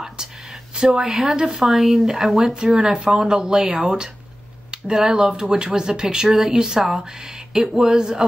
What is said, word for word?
So I had to find, I went through and I found a layout that I loved, which was the picture that you saw. It was a